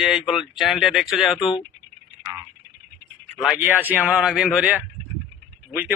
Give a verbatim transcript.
এই চ্যানেলটা দেখছো যেহেতু লাগিয়ে আছি আমরা অনেকদিন ধরে, বুঝতে